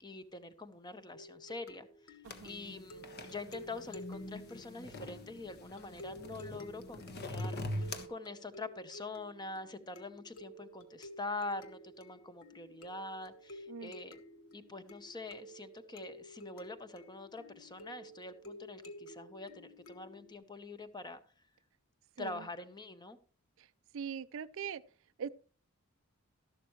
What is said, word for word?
y tener como una relación seria. Ajá. Y ya he intentado salir con tres personas diferentes y de alguna manera no logro concretar con esta otra persona, se tarda mucho tiempo en contestar, no te toman como prioridad, mm. eh, y pues no sé, siento que si me vuelve a pasar con otra persona, estoy al punto en el que quizás voy a tener que tomarme un tiempo libre para sí. trabajar en mí, ¿no? Sí, creo que... Es...